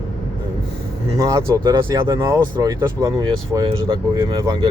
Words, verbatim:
No a co, teraz jadę na ostro i też planuję swoje, że tak powiem, ewangelizacje.